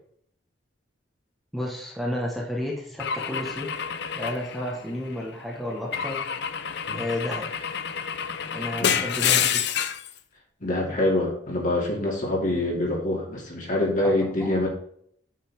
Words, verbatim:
بص، انا سفريتي الثابته كل صيف بقالها سبع سنين ولا حاجه ولا اكتر. آه، دهب. انا بحب دهب جدا. دهب حلوة، أنا بشوف ناس صحابي بيروحوها بس مش عارف بقى إيه الدنيا بقى.